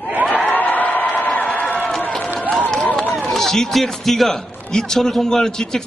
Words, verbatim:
지티엑스티가 이천을 통과하는 지티엑스